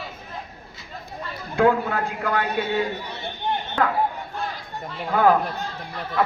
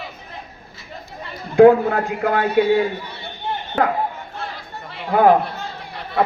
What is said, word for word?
दोन गुणाची कमाई केली. हा